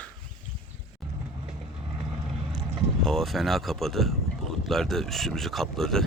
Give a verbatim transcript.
Hava fena kapadı. Bulutlar da üstümüzü kapladı.